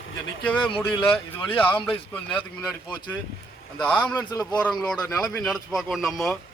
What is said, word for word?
இங்கே நிற்கவே முடியல. இது வழியாக ஆம்புலன்ஸ் கொஞ்சம் நேரத்துக்கு முன்னாடி போச்சு. அந்த ஆம்புலன்ஸில் போகிறவங்களோட நிலைமை நினச்சி பார்க்கணும். நம்ம